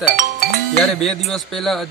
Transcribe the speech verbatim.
હતા ત્યારે બે દિવસ પહેલા